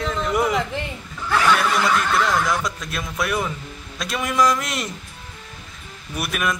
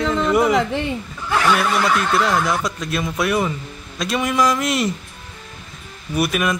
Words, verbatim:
Yan, oh. Talaga eh. Meron pa matitira. Dapat lagyan mo pa yun. Lagyan mo yun, mami. Buti na lang